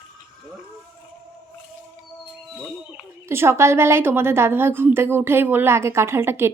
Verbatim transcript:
তো সকালবেলায় তোমাদের দাদাভাই ঘুম থেকে উঠেই বললো আগে কাঁঠালটা কেটে